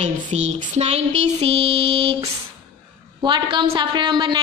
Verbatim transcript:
six, ninety-six. What comes after number nine?